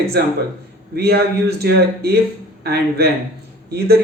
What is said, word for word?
Example, we have used here if and when. Either